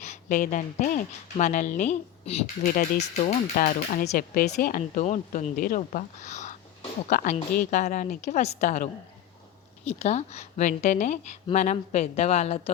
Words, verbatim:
లేదంటే మనల్ని విడదీస్తూ ఉంటారు అని చెప్పేసి అంటూ ఉంటుంది రూప. ఒక అంగీకారానికి వస్తారు. ఇక వెంటనే మనం పెద్దవాళ్ళతో